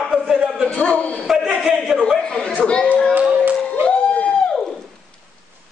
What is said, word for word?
opposite of the truth, but they can't get away from the truth.